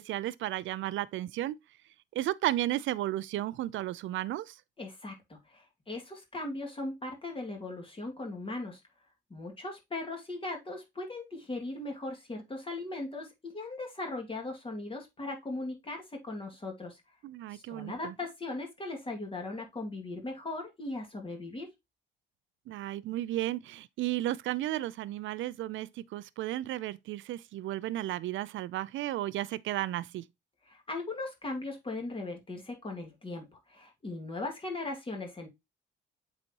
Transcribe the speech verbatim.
Sociales para llamar la atención, ¿eso también es evolución junto a los humanos? Exacto. Esos cambios son parte de la evolución con humanos. Muchos perros y gatos pueden digerir mejor ciertos alimentos y han desarrollado sonidos para comunicarse con nosotros. Ay, qué Son bonito. adaptaciones que les ayudaron a convivir mejor y a sobrevivir. Ay, muy bien. ¿Y los cambios de los animales domésticos pueden revertirse si vuelven a la vida salvaje o ya se quedan así? Algunos cambios pueden revertirse con el tiempo y nuevas generaciones